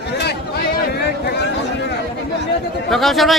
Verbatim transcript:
তো কাউসার ভাই